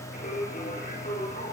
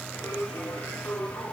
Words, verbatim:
(no speech)